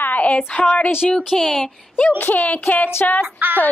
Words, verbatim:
as hard as you can. You can't catch us.